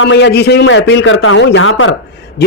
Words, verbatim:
मैया जी से भी मैं अपील करता हूं, यहाँ पर